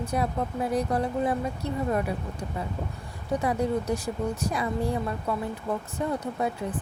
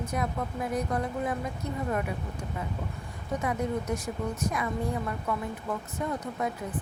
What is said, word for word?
যে আপু আপনার এই গলাগুলো আমরা কিভাবে অর্ডার করতে পারবো। তো তাদের উদ্দেশ্যে বলছি, আমি আমার কমেন্ট বক্সে অথবা